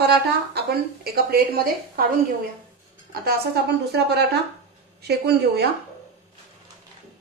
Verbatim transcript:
पराठा आपण एका प्लेटमध्ये काढून घेऊया। आता असाच आपण दुसरा पराठा शेकून घेऊया।